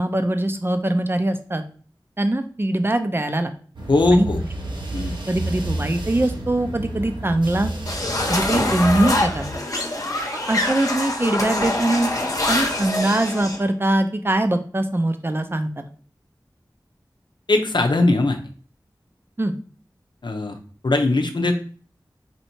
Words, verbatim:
बरोबर जे सहकर्मचारी असतात, त्यांना फीडबॅक द्यायला हो, लागतो आणि हो. हं. कधी-कधी तो वाईटही असतो, कधी-कधी चांगला, कधी-कधी दोन्ही प्रकारचा. अशा वेळी तुम्ही फीडबॅक देताना काही अंदाज वापरता, की काय बघता समोरच्याला सांगताना? एक साधा नियम आहे. हं. अ, थोडा इंग्लिशमध्ये